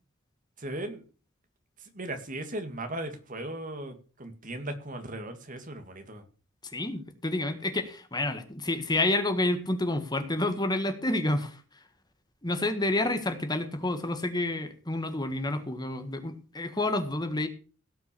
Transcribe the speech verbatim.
Se ven. Mira, si es el mapa del juego con tiendas como alrededor, se ve súper bonito. Sí, estéticamente. Es que, bueno, la- si, si hay algo que hay el punto como fuerte, todo por la estética. No sé, debería revisar qué tal este juego. Solo sé que es un Oddworld y no lo jugué. De- un- He jugado los dos de Play.